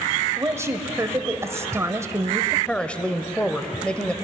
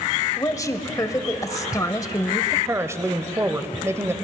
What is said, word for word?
Weren't you perfectly astonished when Newt the Parish leaned forward, making a